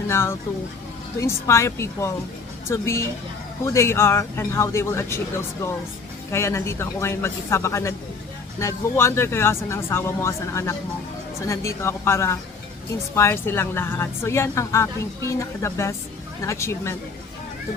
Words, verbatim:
to to inspire people to be who they are and how they will achieve those goals. Kaya nandito ako ngayon mag-isa. Baka nag, nag-wonder kayo asan ang asawa mo, asan ang anak mo. So nandito ako para inspire silang lahat. So yan ang aking pinaka-the best na achievement